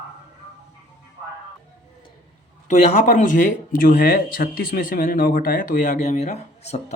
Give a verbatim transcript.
तो यहाँ पर मुझे जो है छत्तीस में से मैंने नौ घटाया तो ये आ गया मेरा सत्तर।